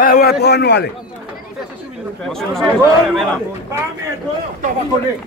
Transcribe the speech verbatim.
Ah ouais, prends-nous, allez.